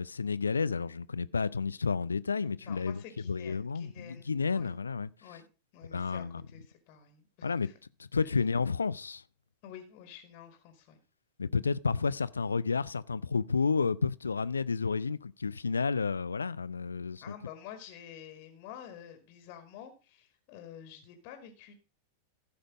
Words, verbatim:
sénégalaise. Alors, je ne connais pas ton histoire en détail, mais tu l'as évoqué brièvement. Guinéenne. Guinéenne, ouais. Voilà, ouais. Oui, ouais, ben, c'est à côté, c'est pareil. Voilà, mais toi, tu es né en France. Oui, oui, je suis né en France, oui. Mais peut-être parfois certains regards, certains propos euh, peuvent te ramener à des origines qui, au final, euh, voilà. Euh, sont... Ah, bah moi, j'ai, moi, euh, bizarrement, euh, je l'ai pas vécu